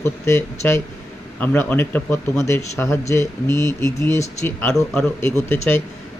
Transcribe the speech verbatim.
করতে চাই। আমরা অনেকটা পথ তোমাদের সাহায্যে নিয়ে এগিয়ে এসেছি, আরও আরও এগোতে চাই।